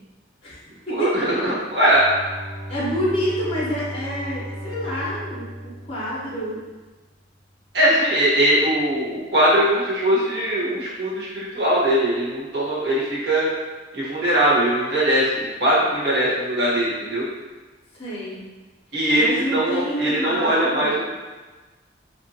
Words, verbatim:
Ué, É bonito, mas é, é, sei lá, o quadro. é assim, é- é- o, o quadro é como se fosse um escudo espiritual dele. Ele não toma, ele fica invulnerável, ele não envelhece. O quadro que envelhece no lugar dele, entendeu? Sei. E Mas ele não não, tem ele não olha mais. o-